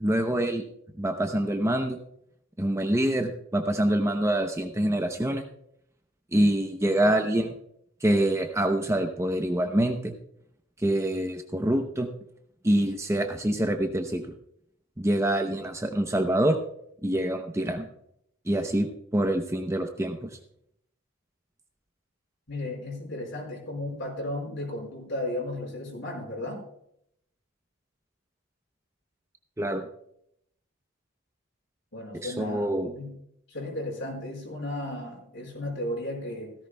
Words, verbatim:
Luego él va pasando el mando, es un buen líder, va pasando el mando a las siguientes generaciones y llega alguien que abusa del poder igualmente, que es corrupto y se, así se repite el ciclo. Llega alguien, a un salvador y llega un tirano y así por el fin de los tiempos. Mire, es interesante, es como un patrón de conducta, digamos, de los seres humanos, ¿verdad? Claro. Bueno, suena, Eso, suena interesante, es una, es una teoría que